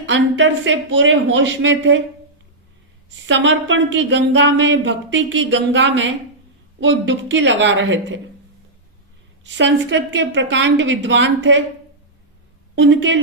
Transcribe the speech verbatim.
अंतर से पूरे होश में थे। समर्पण की गंगा में, भक्ति की गंगा में वो डुबकी लगा रहे थे। संस्कृत के प्रकांड विद्वान थे। उनके